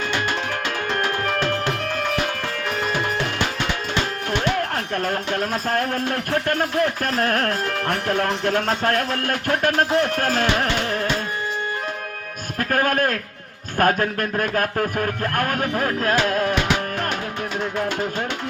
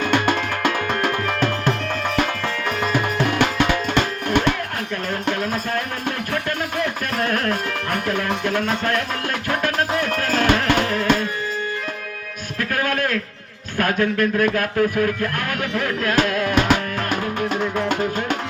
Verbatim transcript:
uncle uncle नसाया वल्ल छोटन गोष्टन uncle uncle नसाया वल्ल छोटन गोष्टन speaker वाले साजन बेंद्रे गाते सोड की आवाज फोड्या साजन बेंद्रे गाते सोड